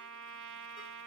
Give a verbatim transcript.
(no speech)